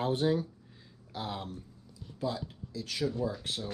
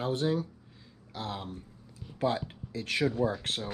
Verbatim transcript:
housing, um, but it should work. So